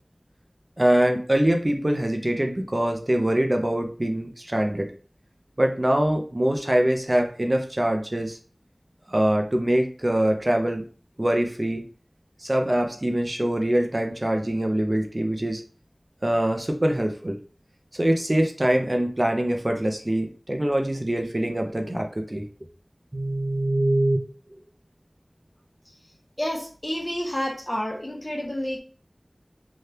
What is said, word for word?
And earlier people hesitated because they worried about being stranded. But now most highways have enough charges uh, to make uh, travel worry free. Some apps even show real time charging availability, which is uh, super helpful. So it saves time and planning effortlessly. Technology is real filling up the gap quickly. Yes, E V hubs are incredibly